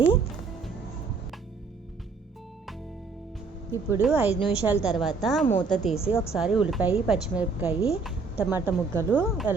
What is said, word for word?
ఇప్పుడు ఐదు నిమిషాల తర్వాత మూత తీసి ఒకసారి ఉల్లిపాయ, పచ్చిమిరపకాయ, టమాటా ముక్కలు